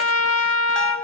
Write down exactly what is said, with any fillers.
(no speech)